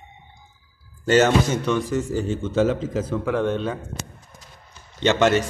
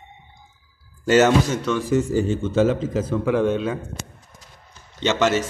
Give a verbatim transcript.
Le damos entonces ejecutar la aplicación para verla y aparece.